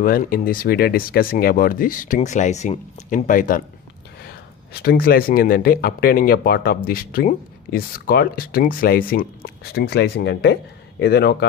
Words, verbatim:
In this video discussing about the string slicing in Python. String slicing endante obtaining a part of the string is called string slicing. String slicing ante edaina oka